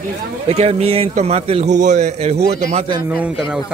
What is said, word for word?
Es que a mí en tomate, el jugo de, el jugo de tomate nunca me ha gustado.